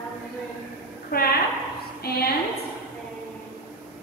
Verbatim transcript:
crabs and